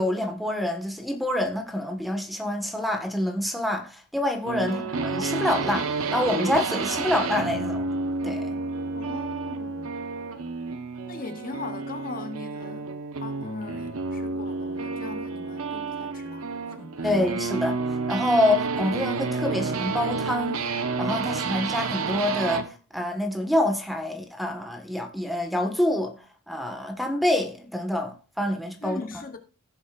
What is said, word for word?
有两拨人，就是一拨人呢可能比较喜喜欢吃辣，而且能吃辣，另外一拨人他可能吃不了辣，然后我们家嘴吃不了辣那种，对。那也挺好的，刚好你的花公人是广东的，这样子你们都不太吃辣。对，是的。然后广东人会特别喜欢煲汤，然后他喜欢加很多的呃那种药材，呃瑶也瑶柱，呃干贝等等放里面去煲汤。嗯，是的。